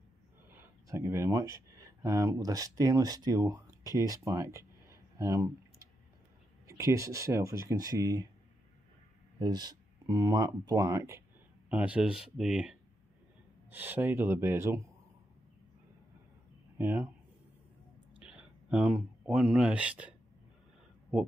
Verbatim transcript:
Thank you very much. Um, with a stainless steel case back. Um, the case itself, as you can see, is matte black, as is the side of the bezel. Yeah. Um, on wrist, what